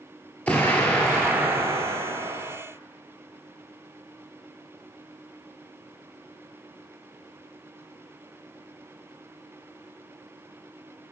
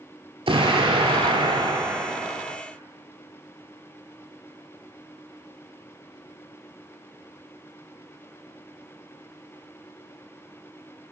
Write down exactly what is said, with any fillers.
(no speech)